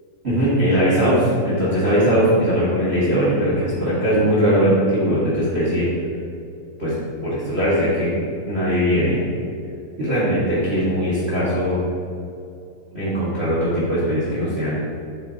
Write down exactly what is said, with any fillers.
Ujú, en avisados. Entonces avisados, mis amigos me le dice, oye, pero pues por acá es muy raro ver un tiburón de tu especie, pues por estos lares, ya que nadie viene. Y realmente aquí es muy escaso encontrar otro tipo de especies que no sean